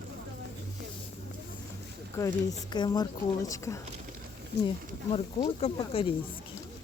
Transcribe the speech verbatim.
Корейская морковочка. Не, морковка по-корейски.